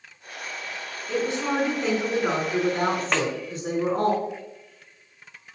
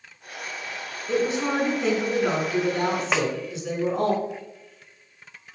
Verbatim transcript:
It was hard to think of the doctor without Sid, as they were all